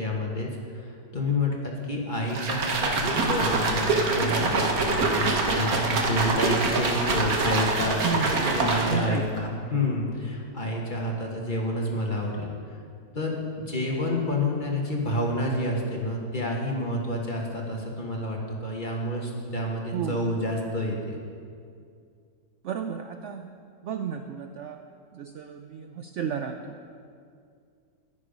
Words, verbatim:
यामध्येच तुम्ही म्हटलात की आईच्या आईच्या हाताचं जेवणच मला आवडलं. तर जेवण बनवण्याची भावना जी असते ना, त्याही महत्त्वाच्या असतात असं तुम्हाला वाटतं का? यामुळेच त्यामध्ये हो, चव जास्त येते. बरोबर. आता बघ ना तू आता जसं मी हॉस्टेलला राहतो.